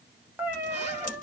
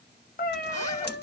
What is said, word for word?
(no speech)